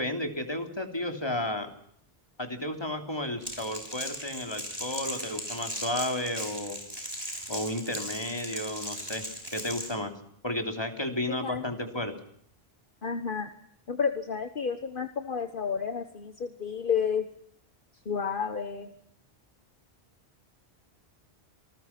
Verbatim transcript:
Depende, ¿qué te gusta a ti? O sea, ¿a ti te gusta más como el sabor fuerte en el alcohol o te gusta más suave o, o un intermedio? No sé, ¿qué te gusta más? Porque tú sabes que el vino es Fíjate, bastante fuerte. ajá. No, pero tú sabes que yo soy más como de sabores así sutiles, suaves.